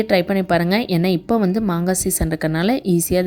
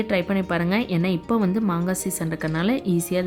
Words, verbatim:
Try பண்ணி பாருங்கள். ஏன்னா இப்போ வந்து மாங்காய் சீசன் இருக்கறனால ஈஸியாக